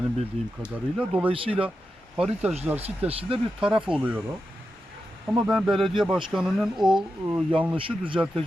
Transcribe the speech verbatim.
bildiğim kadarıyla. Dolayısıyla haritacılar sitesinde bir taraf oluyor o. Ama ben belediye başkanının o yanlışı düzelteceğim.